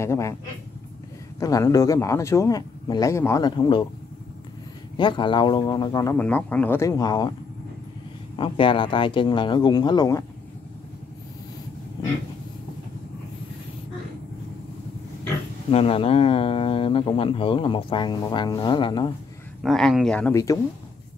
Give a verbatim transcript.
các bạn, tức là nó đưa cái mỏ nó xuống á, mình lấy cái mỏ lên không được, rất là lâu luôn. Con con đó mình móc khoảng nửa tiếng đồng hồ á, móc ra là tay chân là nó rung hết luôn á. Nên là nó nó cũng ảnh hưởng là một phần, một phần nữa là nó nó ăn và nó bị trúng.